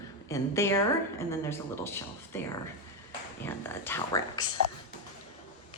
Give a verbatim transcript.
in there, and then there's a little shelf there, and uh, towel racks.